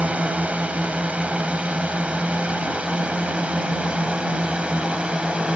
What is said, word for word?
(no speech)